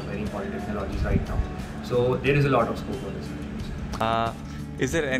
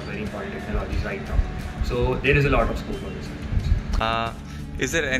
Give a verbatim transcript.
very important technologies right now. So there is a lot of scope for this. Uh, is there any